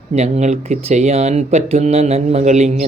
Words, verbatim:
ഞങ്ങൾക്ക് ചെയ്യാൻ പറ്റുന്ന നന്മകൾ ഇങ്ങനെ